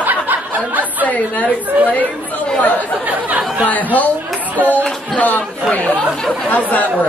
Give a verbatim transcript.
I'm just saying, that explains a lot. My homeschool prom queen. How's that work?